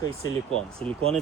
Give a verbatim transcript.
силікон. Силікони